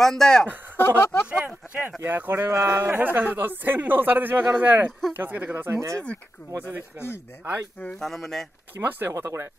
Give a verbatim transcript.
なんだよいやこれはもしかすると洗脳されてしまう可能性ある。気をつけてくださいね。望月くん望月くんいいね。はい頼むね。来ましたよまたこれ。